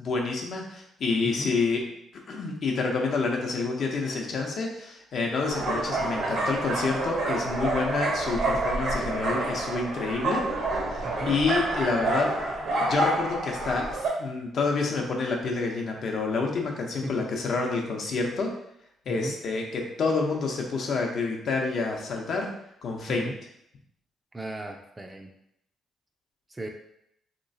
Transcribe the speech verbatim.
buenísima. Y si, y te recomiendo la neta, si algún día tienes el chance, eh, no desaproveches, me encantó el concierto, es muy buena, su performance en general estuvo increíble. Y la verdad, yo recuerdo que hasta todavía se me pone la piel de gallina, pero la última canción con la que cerraron el concierto, este, que todo el mundo se puso a gritar y a saltar, con Faint. Ah, Faint. Sí.